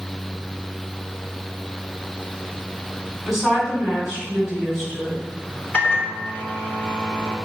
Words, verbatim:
Beside the mesh, Medea stood.